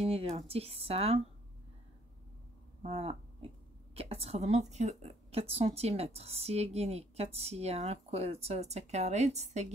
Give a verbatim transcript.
ديال تسعة فوالا كتخدموا أربعة سنتيمتر سياكيني أربعة سيا تا كاريت